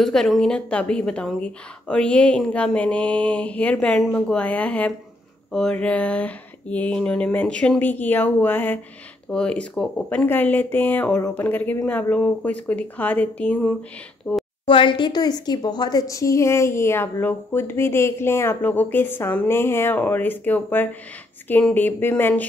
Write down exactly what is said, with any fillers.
Use करूँगी ना तभी बताऊँगी। और ये इनका मैंने हेयर बैंड मंगवाया है और ये इन्होंने मेंशन भी किया हुआ है, तो इसको ओपन कर लेते हैं और ओपन करके भी मैं आप लोगों को इसको दिखा देती हूँ। तो क्वालिटी तो इसकी बहुत अच्छी है, ये आप लोग खुद भी देख लें, आप लोगों के सामने है। और इसके ऊपर स्किन डीप भी मेंशन